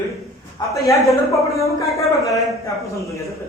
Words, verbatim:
आता ह्या general property काय काय बघणार आहे ते आपण समजून घ्यायचं.